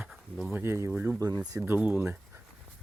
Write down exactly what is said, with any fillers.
До моєї улюблениці, до Луни.